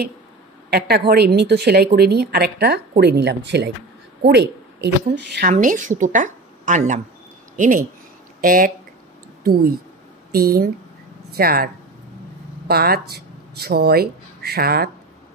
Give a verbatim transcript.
একটা ঘর এমনি তো সেলাই করে নিই, আর একটা করে নিলাম সেলাই করে। এই দেখুন সামনে সুতোটা আনলাম, এনে এক দুই তিন চার পাঁচ ছয় সাত